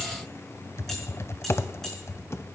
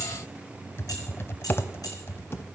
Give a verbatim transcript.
(no speech)